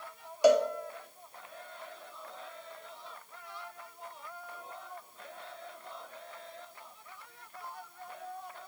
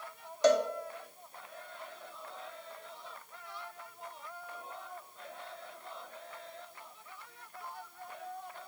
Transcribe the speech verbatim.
(no speech)